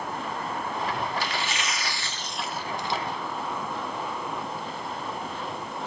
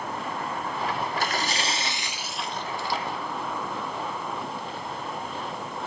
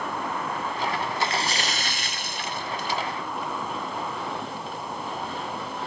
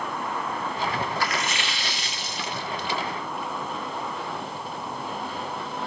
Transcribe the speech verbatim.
(no speech)